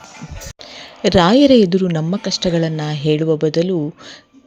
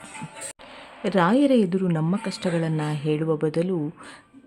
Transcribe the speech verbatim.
ರಾಯರ ಎದುರು ನಮ್ಮ ಕಷ್ಟಗಳನ್ನು ಹೇಳುವ ಬದಲು